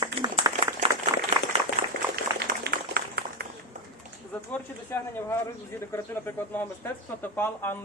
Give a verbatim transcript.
За творчі досягнення в галузі декоративно-прикладного мистецтва Топал Анна